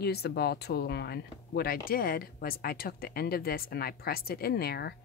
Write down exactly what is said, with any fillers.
use the ball tool on. What I did was I took the end of this and I pressed it in there,